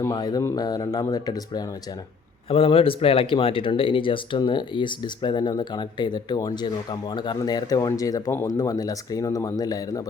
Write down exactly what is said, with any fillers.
ഇതും രണ്ടാമത്തെ touch display ആണ് വെച്ചാൽ. അപ്പോൾ നമ്മൾ ഡിസ്പ്ലേ ഇളക്കി മാറ്റിയിട്ടുണ്ട്. ഇനി ജസ്റ്റ് ഒന്ന് ഈ ഡിസ്പ്ലേ തന്നെ ഒന്ന് കണക്ട് ചെയ്തിട്ട് ഓൺ ചെയ്ത് നോക്കാൻ പോവാണ്. കാരണം നേരത്തെ ഓൺ ചെയ്തപ്പം ഒന്നും വന്നില്ല, സ്ക്രീനൊന്നും വന്നില്ലായിരുന്നു.